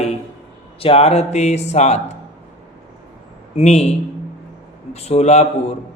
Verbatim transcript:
चार ते सात मी सोलापूर